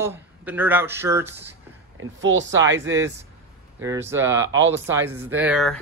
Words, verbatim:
The Nerd Out shirts in full sizes. There's uh, all the sizes there.